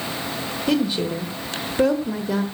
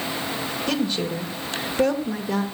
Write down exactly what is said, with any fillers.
Didn't you? Broke my gut.